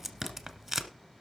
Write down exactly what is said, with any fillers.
(no speech)